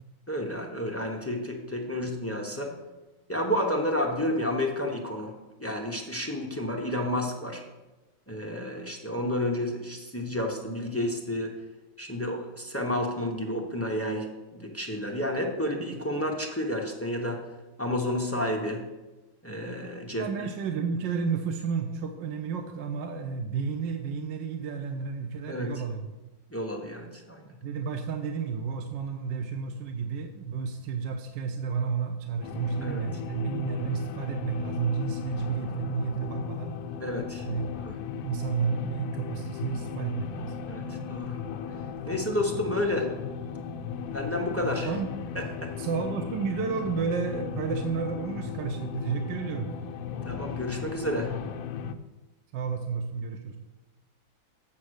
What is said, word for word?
Öyle abi, öyle. Aynı te te teknoloji dünyası. Ya bu adamlar abi diyorum ya Amerikan ikonu. Yani işte şimdi kim var? Elon Musk var. Ee, işte ondan önce Steve Jobs'tı, Bill Gates'ti. Şimdi o Sam Altman gibi OpenAI'deki şeyler. Yani hep böyle bir ikonlar çıkıyor gerçekten. Ya da Amazon'un sahibi ee, Yani Jeff ben şöyle diyorum, ülkelerin nüfusunun çok önemi yok ama e, beyni, beyinleri iyi değerlendiren ülkeler yol Evet. alıyor. Yol alıyor, evet. Aynen. Dedim baştan dediğim gibi bu Osmanlı'nın devşirme usulü gibi bu Steve Jobs hikayesi de bana ona çağrıştırmış dedim yani. Evet. İşte beyinlerinden istifade etmek lazım. Cinsine, cibiliyetine, niyetine bakmadan Evet. e, insanların beyin kapasitesini istifade etmek lazım. Evet. Doğru. Neyse dostum, böyle. Benden bu kadar. Tamam. Sağ ol dostum, güzel oldu. Böyle paylaşımlarda bulunuruz karşılıklı. Teşekkür ediyorum. Tamam, görüşmek üzere. Sağ olasın dostum, görüşürüz.